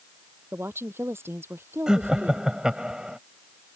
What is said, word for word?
The watching Philistines were filled with fear.